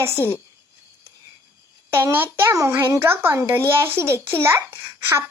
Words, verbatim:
আছিল। তেনেতে মহেন্দ্ৰ কন্দলি আহি দেখিলত